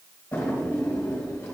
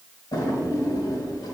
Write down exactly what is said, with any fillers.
(no speech)